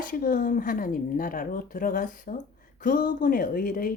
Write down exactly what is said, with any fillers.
다시금 하나님 나라로 들어가서 그분의 의를